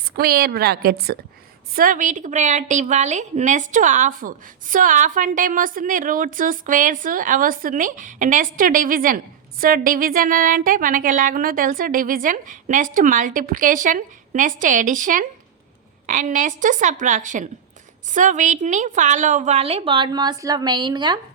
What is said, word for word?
Square brackets. So వీటికి priority ఇవ్వాలి. Next half. So half అంటే ఏమొస్తుంది, రూట్స్ స్క్వేర్స్ అవి వస్తుంది. Next division. సో డివిజన్ అని అంటే మనకి ఎలాగనో తెలుసు division. Next multiplication, next edition and next subtraction. So వీటిని ఫాలో అవ్వాలి బాడ్ మాస్లో మెయిన్గా.